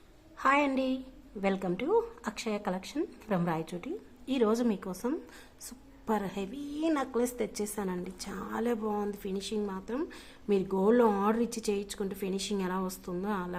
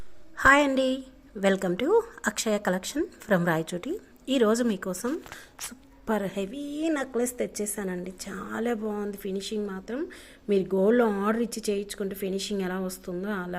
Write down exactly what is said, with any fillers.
Hi అండి, welcome to Akshaya collection from Rayachoti. ఈరోజు మీకోసం సూపర్ హెవీ నెక్లెస్ తెచ్చేసానండి. చాలా బాగుంది ఫినిషింగ్ మాత్రం. మీరు గోల్డ్లో ఆర్డర్ ఇచ్చి చేయించుకుంటే ఫినిషింగ్ ఎలా వస్తుందో అలా